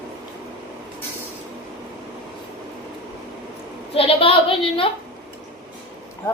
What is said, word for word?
Sa labaw ba nyo, no?